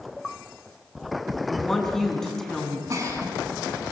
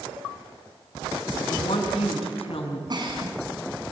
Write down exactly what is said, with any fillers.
One thing